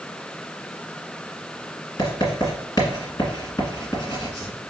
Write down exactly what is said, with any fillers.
(no speech)